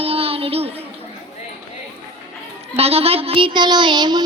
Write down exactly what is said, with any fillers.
భగవద్గీతలో ఏముంది?